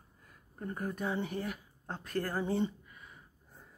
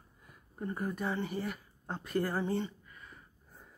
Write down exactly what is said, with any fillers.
I'm gonna go down here, up here I mean.